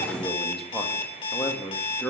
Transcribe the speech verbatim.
the wheel in his pocket. However,